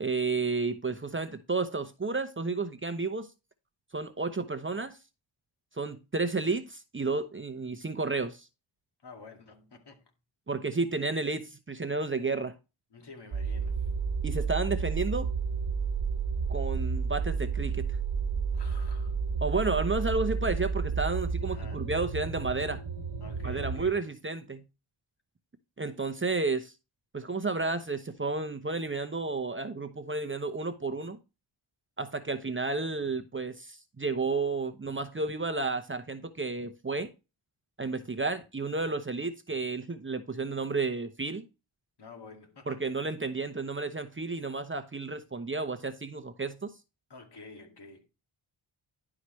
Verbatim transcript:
Eh, y pues justamente todo está a oscuras. Los únicos que quedan vivos son ocho personas. Son tres elites y, dos, y cinco reos. Ah, bueno. Porque sí, tenían elites prisioneros de guerra. Sí, me imagino. Y se estaban defendiendo con bates de cricket. O bueno, al menos algo así parecía porque estaban así como que curveados y eran de madera. Okay, madera okay. Muy resistente. Entonces, pues como sabrás, este, fueron, fueron eliminando al grupo, fueron eliminando uno por uno. Hasta que al final, pues, llegó, nomás quedó viva la sargento que fue a investigar y uno de los elites que le pusieron el nombre Phil. No, bueno. Porque no le entendía, entonces no me le decían Phil y nomás a Phil respondía o hacía signos o gestos. Ok, ok.